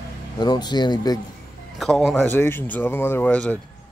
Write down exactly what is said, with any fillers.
I don't see any big colonizations of them, otherwise I'd